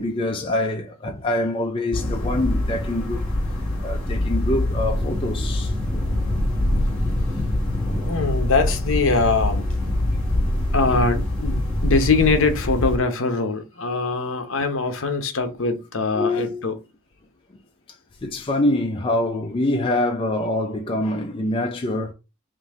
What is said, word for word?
because I I am always the one taking group uh, taking group uh, photos. Hmm, that's the uh, uh, designated photographer role. Uh, I am often stuck with uh, it too. It's funny how we have uh, all become immature